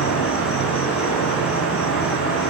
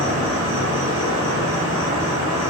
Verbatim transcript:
(no speech)